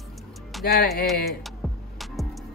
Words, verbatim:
Gotta add